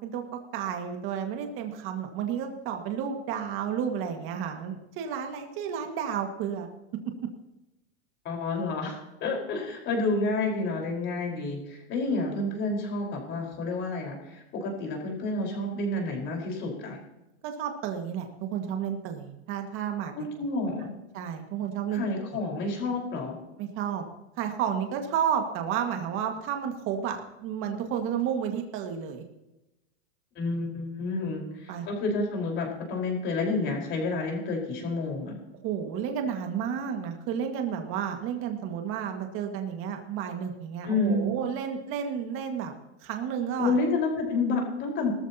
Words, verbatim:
เป็นตัวกอไก่ เป็นตัวอะไร ไม่ได้เต็มคำหรอก บางทีก็ตอบเป็นรูปดาว รูปอะไรอย่างเงี้ยค่ะ ชื่อร้านอะไร ชื่อร้านดาวเผือก อ๋อ เหรอ? เออ ดูง่ายดีเนาะ เล่นง่ายดี แล้วอย่างเงี้ยเพื่อน ๆ ชอบแบบว่า เขาเรียกว่าอะไรอะ ปกติแล้วเพื่อน ๆ เขาชอบเล่นอันไหนมากที่สุดอะ? ก็ชอบเตยนี่แหละ ทุกคนชอบเล่นเตย ถ้า ถ้าหมากอ้าว ใน จริงเหรอ? ใช่ ทุกคนชอบเล่ขนายเตย ของไม่ชอบเหรอ? ไม่ชอบ ขายของนี่ก็ชอบ แต่ว่าหมายความว่า ถ้ามันครบอะ มัน ทุกคนก็จะมุ่งไปที่เตยเลย อืม ไป ก็คือถ้าสมมุติแบบก็ต้องเล่นเตย แล้วอย่างเงี้ยใช้เวลาเล่นเตยกี่ชั่วโมงอะ? โอ้โฮ เล่นกันนานมากนะ คือเล่นกันแบบว่า เล่นกันสมมุติว่ามาเจอกันอย่างเงี้ย บ่าย หนึ่ง อย่างเงี้ย อืโอ้โฮ ม เล่น เล่น เล่นแบบครั้งหนึ่งก็ โอ้ เล่นกันตั้งแต่เป็นบะ ตั้งแต่